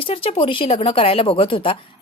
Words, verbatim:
मिस्टरच्या पोरीशी लग्न करायला बघत होता